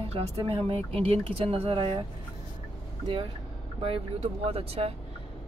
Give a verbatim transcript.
रास्ते में हमें एक इंडियन किचन नज़र आया है देयर, बाय व्यू तो बहुत अच्छा है।